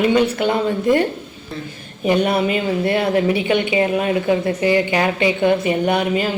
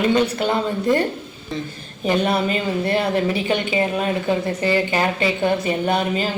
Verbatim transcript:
அனிமல்ஸ்க்கெல்லாம் வந்து எல்லாமே வந்து அதை மெடிக்கல் கேர்லாம் எடுக்கிறதுக்கு கேர்டேக்கர்ஸ் எல்லாருமே